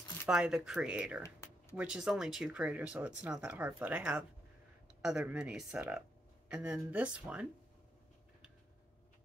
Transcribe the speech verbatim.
by the creator, which is only two creators, so it's not that hard, but I have other minis set up. And then this one